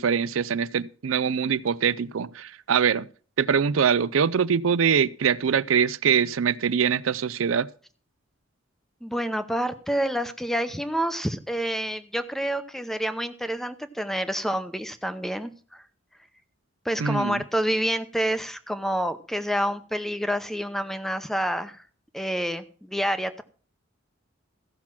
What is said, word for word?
diferencias en este nuevo mundo hipotético. A ver, te pregunto algo. ¿Qué otro tipo de criatura crees que se metería en esta sociedad? Bueno, aparte de las que ya dijimos, eh, yo creo que sería muy interesante tener zombies también, pues como Mm, muertos vivientes, como que sea un peligro así, una amenaza eh, diaria.